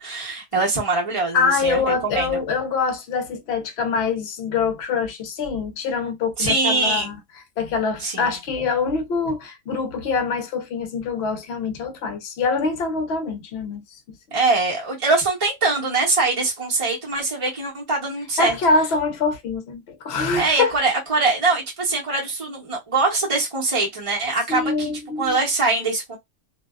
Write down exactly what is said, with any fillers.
Elas são maravilhosas, Ah, assim, eu eu, recomendo. eu, eu gosto dessa estética mais girl crush, assim, tirando um pouco Sim, daquela, daquela. sim. Acho que é o único grupo que é mais fofinho, assim, que eu gosto realmente é o Twice. E elas nem são totalmente, né? Mas. Assim. É, elas estão tentando, né, sair desse conceito, mas você vê que não tá dando muito É porque certo. elas são muito fofinhas, né? Não tem como. É, e a Coreia, a Coreia, não, e tipo assim, a Coreia do Sul não- não- gosta desse conceito, né? Acaba que, tipo, quando Sim. elas saem desse